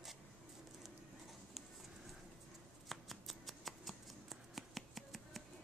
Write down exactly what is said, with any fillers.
(no speech)